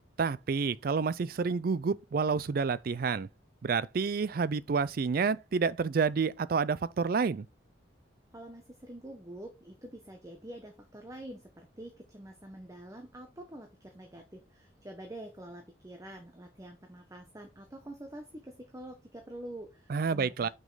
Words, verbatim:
Tapi kalau masih sering gugup walau sudah latihan, berarti habituasinya tidak terjadi atau ada faktor lain? Kalau masih sering gugup, itu bisa jadi ada faktor lain seperti kecemasan mendalam atau pola pikir negatif. Coba deh kelola pikiran, latihan pernapasan, atau konsultasi ke psikolog jika perlu. Ah, baiklah.